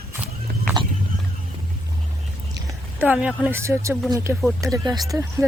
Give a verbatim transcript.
তো আমি এখন এসেছি হচ্ছে বুনিকে পড়তে রেখে আসতে।